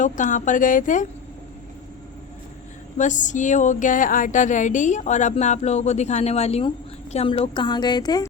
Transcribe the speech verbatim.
लोग कहाँ पर गए थे। बस ये हो गया है आटा रेडी और अब मैं आप लोगों को दिखाने वाली हूँ कि हम लोग कहाँ गए थे।